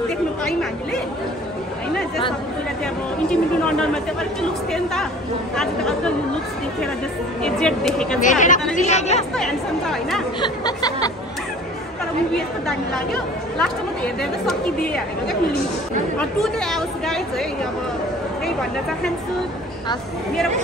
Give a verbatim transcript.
देख्नु पायौँ हामीले हैन जस्तो अब पहिला चाहिँ अब इन्टिमिडियट अन्डरमा चाहिँ अर्कै लुक्स थियो नि त आज त अर्को लुक्स देखेर जस्ट एजेड देखेको छ यस्तो ह्यान्डसम छ हैन तर मुभी यस्तो दामी लाग्यो लास्टमा त हेर्दै त सकिदिए हालेको क्या फिलिङ टु चाहिँ आओस् गाइज है अब त्यही भन्न चाहन्छु मेरो